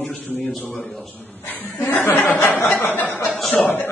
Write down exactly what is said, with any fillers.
Just to me and somebody else. So.